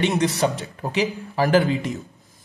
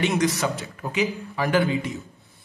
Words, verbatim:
this subject, okay, under V T U.